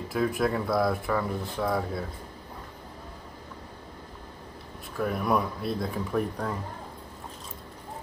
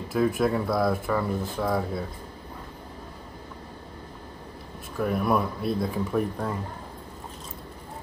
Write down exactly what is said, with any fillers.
Two chicken thighs trying to decide here. It's crazy. I'm gonna eat the complete thing.